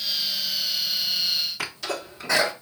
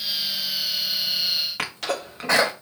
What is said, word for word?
(no speech)